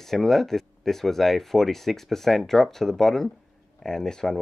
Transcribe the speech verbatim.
Similar, this, this was a forty-six percent drop to the bottom, and this one